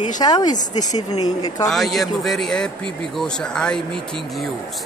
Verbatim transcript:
How is this evening? I am very happy because I'm meeting you.